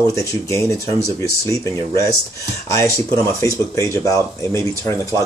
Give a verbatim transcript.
that you gain in terms of your sleep and your rest. I actually put on my Facebook page about it maybe turn the clock